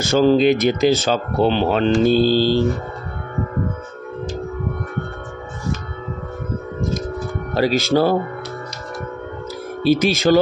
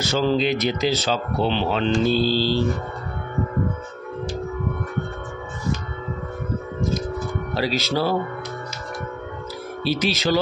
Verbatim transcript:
সঙ্গে যেতে সক্ষম হননি। হরে কৃষ্ণ। ইতি ষোলো